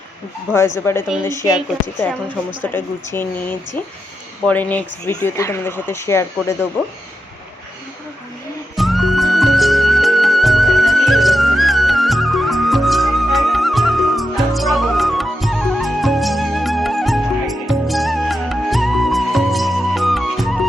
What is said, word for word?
Voice ওভারে তোমাদের share করছি। তো এখন সমস্তটা গুছিয়ে নিয়েছি, পরে নেক্সট ভিডিওতে তোমাদের সাথে শেয়ার করে দেবো।